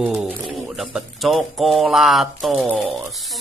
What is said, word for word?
Oh, dapat coklatos.